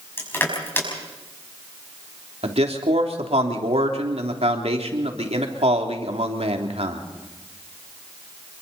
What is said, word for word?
A discourse upon the origin and the foundation of the inequality among mankind.